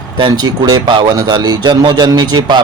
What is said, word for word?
त्यांची कुडे पावन झाली. जन्मोजन्मीची पाप